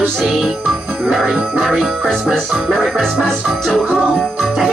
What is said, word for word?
See, Merry, Merry Christmas, Merry Christmas to who?